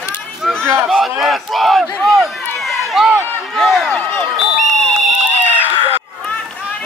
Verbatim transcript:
Good job, Celeste. Run, run, run.